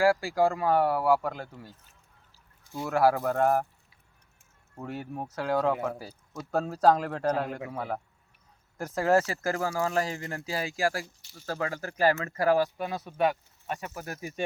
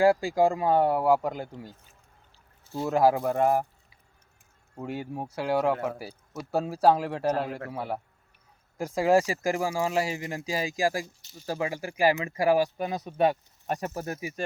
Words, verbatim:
त्या पिकावर वापरलं तुम्ही, तूर, हरभरा, उडीद, मूग सगळ्यावर वापरते, उत्पन्न बी चांगलं भेटायला लागले तुम्हाला. तर सगळ्या शेतकरी बांधवांना हे विनंती आहे की आता तसं बदल तर क्लायमेट खराब असताना सुद्धा अशा पद्धतीचे